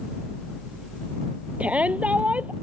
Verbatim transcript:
Ten dollars?